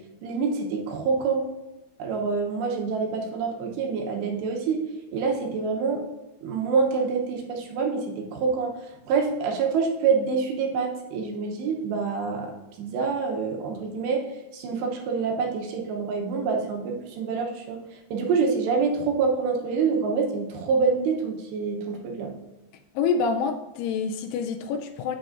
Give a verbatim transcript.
Limite, c'était croquant. Alors, euh, moi, j'aime bien les pâtes fondantes, ok, mais al dente aussi. Et là, c'était vraiment moins qu'al dente, je sais pas si tu vois, mais c'était croquant. Bref, à chaque fois, je peux être déçue des pâtes. Et je me dis, bah, pizza, euh, entre guillemets, si une fois que je connais la pâte et que je sais que l'endroit est bon, bah, c'est un peu plus une valeur sûre. Mais du coup, je sais jamais trop quoi prendre entre les deux. Donc, en vrai, c'est une trop bonne idée, ton petit, ton truc là. Oui, bah, au moins, t'es- si t'hésites trop, tu prends